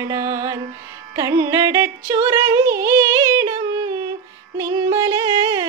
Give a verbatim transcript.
കാണാൻ കണ്ണടച്ചുറങ്ങീണം നിന്മല